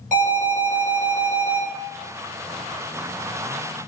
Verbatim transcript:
(no speech)